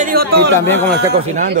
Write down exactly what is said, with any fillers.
Y también cuando esté cocinando.